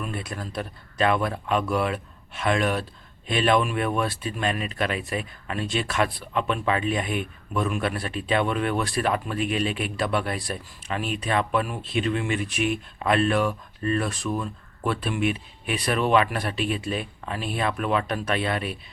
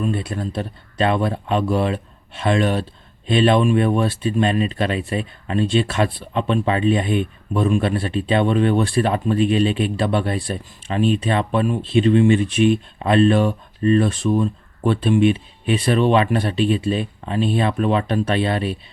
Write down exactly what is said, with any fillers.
करून घेतल्यानंतर त्यावर आगळ, हळद हे लावून व्यवस्थित मॅरिनेट करायचं आहे. आणि जे खाच आपण पाडली आहे भरून करण्यासाठी त्यावर व्यवस्थित आतमध्ये गेले की एकदा बघायचं आहे. आणि इथे आपण हिरवी मिरची, आलं, लसूण, कोथिंबीर हे सर्व वाटण्यासाठी घेतले आणि हे आपलं वाटण तयार आहे.